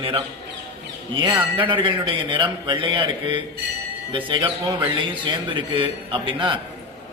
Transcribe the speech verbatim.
நிறம். ஏன் அந்தணர்களுடைய நிறம் வெள்ளையா இருக்கு, இந்த சிகப்பும் வெள்ளையும் சேர்ந்து இருக்கு அப்படின்னா